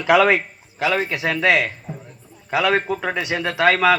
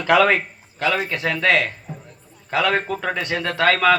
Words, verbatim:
கலவை கலவைக்கு சேர்ந்த கலவை கூற்றத்தை சேர்ந்த தாய்மா